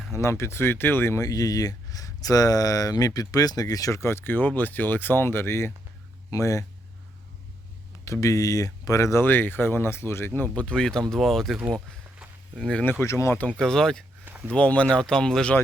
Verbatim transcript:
Нам підсуетили її. Це мій підписник із Черкаської області, Олександр, і ми тобі її передали, і хай вона служить. Ну, бо твої там два отих, не, не хочу матом казати, два в мене там лежать.